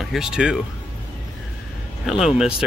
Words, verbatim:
Here's two. Hello, mister.